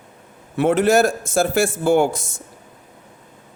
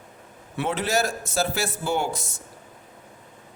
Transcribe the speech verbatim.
Modular surface box.